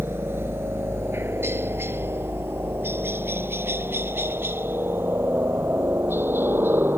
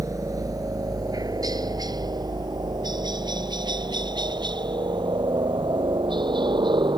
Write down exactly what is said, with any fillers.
(no speech)